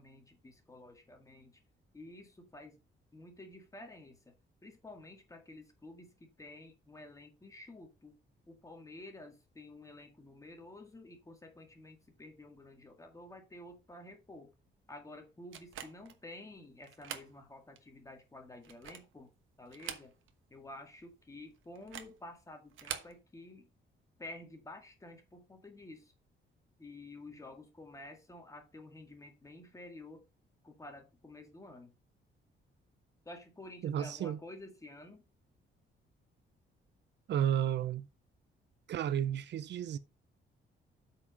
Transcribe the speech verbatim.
psicologicamente, e isso faz muita diferença, principalmente para aqueles clubes que têm um elenco enxuto. O Palmeiras tem um elenco numeroso e, consequentemente, se perder um grande jogador, vai ter outro para repor. Agora, clubes que não têm essa mesma rotatividade e qualidade de elenco, como Fortaleza, eu acho que, com o passar do tempo, é que perde bastante por conta disso. E os jogos começam a ter um rendimento bem inferior comparado com o começo do ano. Tu acha que o Corinthians tem alguma coisa esse ano? Ah, cara, é difícil dizer.